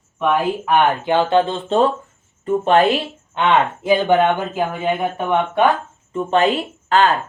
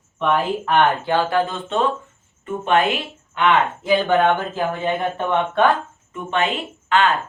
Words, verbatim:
पाई are, क्या होता है दोस्तों, टू पाई आर। एल बराबर क्या हो जाएगा तब आपका टू पाई आर।